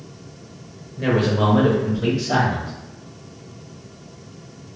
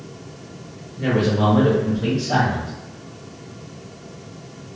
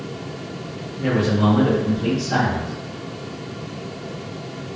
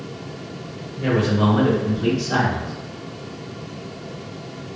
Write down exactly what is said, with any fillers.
There was a moment of complete silence.